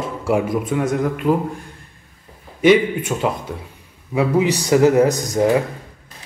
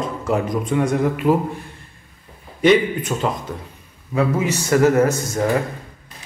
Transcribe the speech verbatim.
Qardıropçu nəzərdə tutulub. Ev üç otaqdır və bu hissədə də sizə